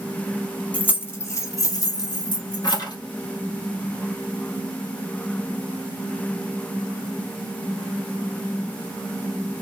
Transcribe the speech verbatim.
(no speech)